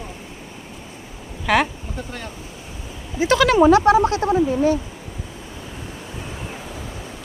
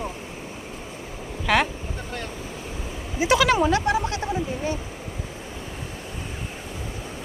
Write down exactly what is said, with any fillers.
Ha? Dito ka na muna para makita mo ng din eh.